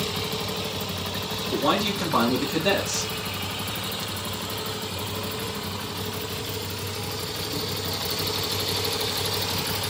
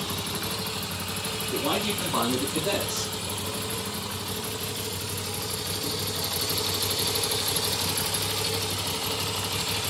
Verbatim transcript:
But why do you combine with the cadets?